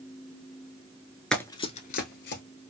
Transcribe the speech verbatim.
(no speech)